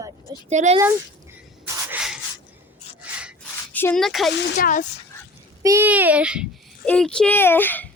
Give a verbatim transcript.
Gösterelim. Şimdi kayacağız. Bir, iki,